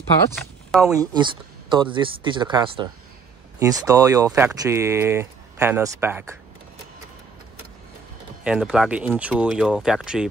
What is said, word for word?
parts. Now we install this digital cluster. Install your factory panels back and plug it into your factory